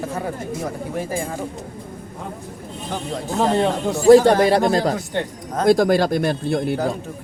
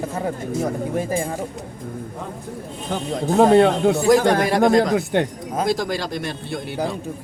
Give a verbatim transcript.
Harap, di wala giway tayo haro. Guma may dos. Wait, may rap may pa. Wait, may rap may man.